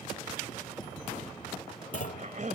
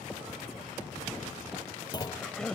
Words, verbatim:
(no speech)